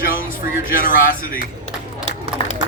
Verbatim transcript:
Jones for your generosity.